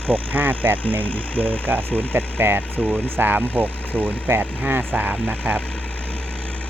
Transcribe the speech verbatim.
หกห้าแปดหนึ่งอีกเบอร์ก็ศูนย์ แปด แปด ศูนย์ สาม หก ศูนย์ แปด ห้า สามนะครับ